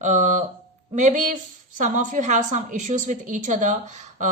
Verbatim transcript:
uh, maybe if some of you have some issues with each other, uh,